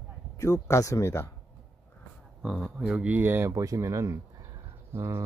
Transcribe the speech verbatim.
쭉 갔습니다. 어, 여기에 보시면은 어,